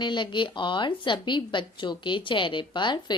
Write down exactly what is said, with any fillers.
लगे और सभी बच्चों के चेहरे पर फिर